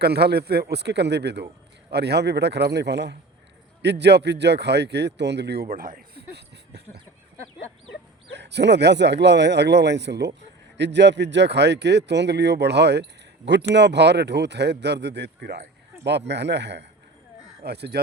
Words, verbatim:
कंधा लेते हैं उसके कंधे पे दो। और यहाँ भी बेटा ख़राब नहीं पाना, इज्जा पिज्जा खाई के तोंदलियो बढ़ाए। सुनो ध्यान से, अगला अगला लाइन सुन लो। इज्जा पिज्जा खाई के तोंदलियो बढ़ाए, घुटना भार ढोत है दर्द देत पिराए। बाप महना है। अच्छा।